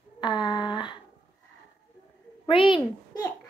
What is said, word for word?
Uh, rain. Yeah.